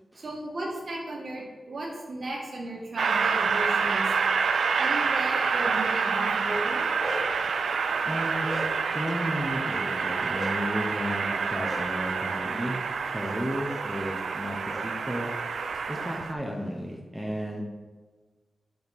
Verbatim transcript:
So what's next on your what's next on your travel wish list? Anywhere you're dreaming of going? Uh, Planning uh, European South American trip, Peru with Machu Picchu is quite high on my list, and